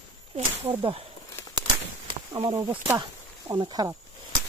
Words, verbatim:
guarda আমার অবস্থা অনেক খারাপ